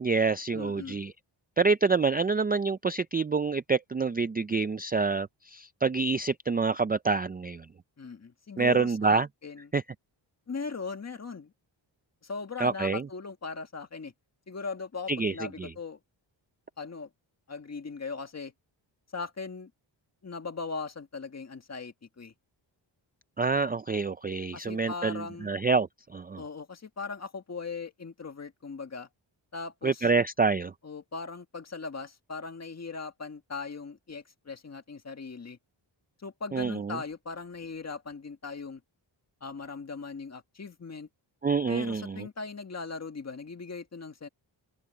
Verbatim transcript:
Yes, yung Mm. O-G. Pero ito naman, ano naman yung positibong epekto ng video game sa pag-iisip ng mga kabataan ngayon? Mm, siguro Meron ba? sa'kin meron, meron. Sobra Okey. nakakatulong para sa'kin, eh. Sigurado po ako 'pag Sige, sinabi ko sige. 'to, ano, agree din kayo kasi sa'kin nababawasan talaga yung anxiety ko, eh. Ah, okey, okey. So, Kasi mental, parang ah, health, oo. oo, kasi parang ako po, eh, introvert kumbaga. Uy, Tapos parehas tayo. oo, parang 'pag sa labas parang nahihirapan tayong i-express yung ating sarili. So, 'pag gano'n Mm. tayo parang nahihirapan din tayong, ah, maramdaman yung achievement. Mm, Pero sa mm. tuwing tayo'y naglalaro 'di ba, nagbibigay ito ng sense